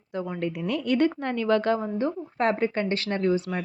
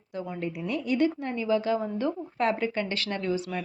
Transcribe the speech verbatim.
ತೊಗೊಂಡಿದ್ದೀನಿ. ಇದಕ್ಕೆ ನಾನು ಇವಾಗ ಒಂದು ಫ್ಯಾಬ್ರಿಕ್ ಕಂಡೀಷ್ನರ್ ಯೂಸ್ ಮಾಡ್ತೀನಿ.